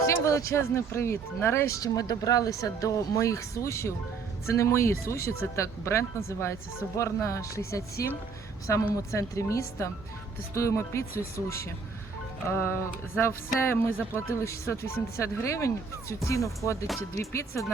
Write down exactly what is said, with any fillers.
Всім величезний привіт! Нарешті ми добралися до моїх сушів. Це не мої суші, це так бренд називається. Соборна шістдесят сім, в самому центрі міста. Тестуємо піцу і суші. За все ми заплатили шістсот вісімдесят гривень. В цю ціну входить дві піци.